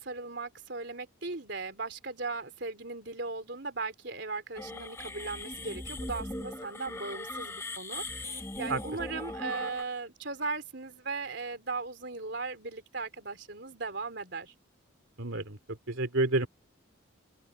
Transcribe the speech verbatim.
sarılmak, söylemek değil de başkaca sevginin dili olduğunda belki ev arkadaşının hani kabullenmesi gerekiyor. Bu da aslında senden bağımsız bir konu. Yani Haklısın. umarım eee, çözersiniz ve eee, daha uzun yıllar birlikte arkadaşlığınız devam eder. Umarım. Çok teşekkür ederim.